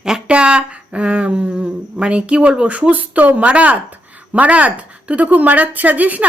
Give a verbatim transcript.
একটা মানে কি বলবো সুস্থ মারাত। মারাত, তুই তো খুব মারাত সাজিস না,